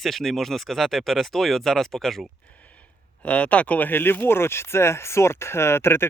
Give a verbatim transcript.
місячний, можна сказати, перестой. От зараз покажу. Так, колеги, ліворуч це сорт три